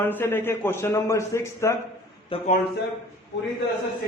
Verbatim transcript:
से लेके question number six तक द कॉन्सेप्ट पूरी तरह से